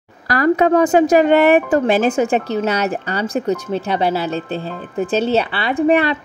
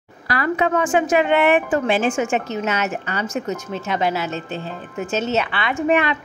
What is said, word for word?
आम का मौसम चल रहा है तो मैंने सोचा क्यों ना आज आम से कुछ मीठा बना लेते हैं। तो चलिए आज मैं आप